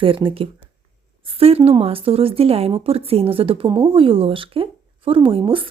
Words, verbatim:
сирників. Сирну масу розділяємо порційно за допомогою ложки, формуємо